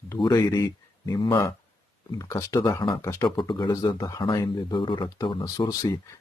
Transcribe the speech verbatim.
ದೂರ ಇರಿ. ನಿಮ್ಮ ಕಷ್ಟದ ಹಣ, ಕಷ್ಟಪಟ್ಟು ಗಳಿಸಿದಂಥ ಹಣ ಏನಿದೆ, ಬೆವರು ರಕ್ತವನ್ನು ಸುರಿಸಿ